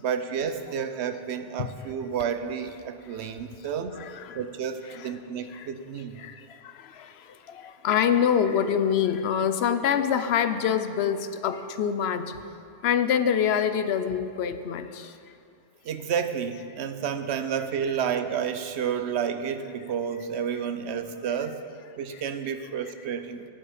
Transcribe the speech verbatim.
But yes, there have been a few widely acclaimed films that just didn't connect with me. I know what you mean. Uh, sometimes the hype just builds up too much, and then the reality doesn't quite match. Exactly, and sometimes I feel like I should like it because everyone else does, which can be frustrating.